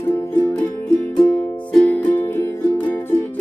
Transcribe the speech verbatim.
(no speech)